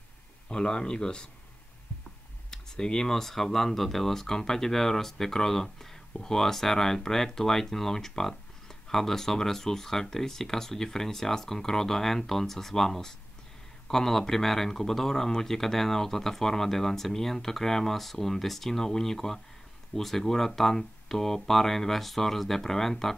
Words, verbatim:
Hola amigos, seguimos hablando de los competidores de Crodo. U J A será el proyecto Lightning Launchpad. Habla sobre sus características, su diferencias con Crodo, entonces vamos. Como la primera incubadora multicadena o plataforma de lanzamiento, creamos un destino único y seguro tanto para inversores de preventa